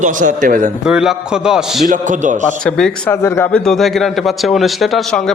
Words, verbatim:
দশ হাজার টাকা যান দুই লক্ষ দশ দুই লক্ষ দশ পাচ্ছে বিগ সাইজের গাভী দুধে গ্যারান্টি পাচ্ছে উনিশ লিটার সঙ্গে